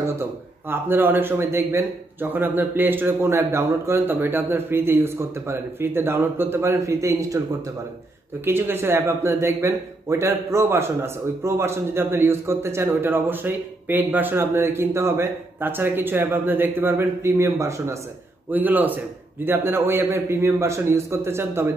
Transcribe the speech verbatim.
স্বাগতম। আপনারা অনেক সময় দেখবেন যখন আপনার প্লে স্টোরে কোনো অ্যাপ ডাউনলোড করেন তবে এটা আপনার ফ্রিতে ইউজ করতে পারেন, ফ্রিতে ডাউনলোড করতে পারেন, ফ্রিতে ইনস্টল করতে পারেন। তো কিছু কিছু অ্যাপ আপনারা দেখবেন ওইটার প্রো ভার্সন আছে, ওই প্রো ভার্সন যদি আপনারা ইউজ করতে চান ওইটার অবশ্যই পেইড ভার্সন আপনাদের কিনতে হবে। তাছাড়া কিছু অ্যাপ আপনারা দেখতে পারবেন প্রিমিয়াম ভার্সন আছে, ওইগুলোও সেম। যদি আপনারা ওই অ্যাপের প্রিমিয়াম ভার্সন ইউজ করতে চান তবে